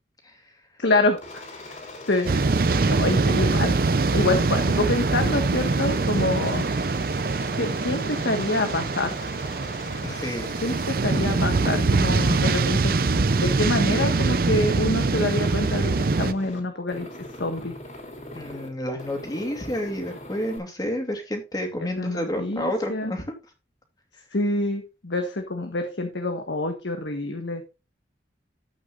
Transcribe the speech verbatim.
Claro, sí. Oye, sí, igual, igual es cuático pensarlo, ¿cierto? Como, ¿qué, qué empezaría a pasar? Sí. ¿Qué empezaría a pasar como de repente? ¿De qué manera como que uno se daría cuenta de que estamos en un apocalipsis zombie? Mm, las noticias y después, no sé, ver gente En las comiéndose a otro. A otro. noticias, sí, verse como, ver gente como, ¡oh, qué horrible!